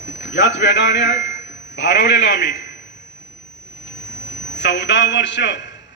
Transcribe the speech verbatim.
याच वेडाने भारावलेलो आम्ही चौदा वर्ष